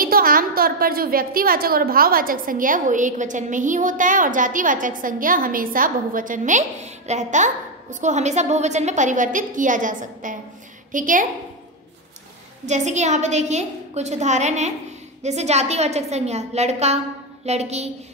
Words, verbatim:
तो आमतौर पर जो व्यक्तिवाचक और भाववाचक संज्ञा है वो एक वचन में ही होता है और जातिवाचक संज्ञा हमेशा बहुवचन में रहता, उसको हमेशा बहुवचन में परिवर्तित किया जा सकता है। ठीक है, जैसे कि यहाँ पे देखिए कुछ उदाहरण है, जैसे जातिवाचक संज्ञा लड़का, लड़की,